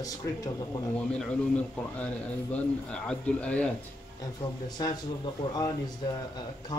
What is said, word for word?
script of the Quran. ومن علوم القرآن أيضا عد الآيات. And from the sciences of the Quran is the uh,